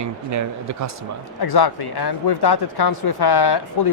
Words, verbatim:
you know, the customer. Exactly, and with that it comes with a fully